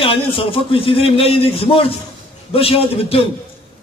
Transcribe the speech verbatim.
يعني نصرفك ويتيدري من أي ديك ثمورت باش غادي بالدم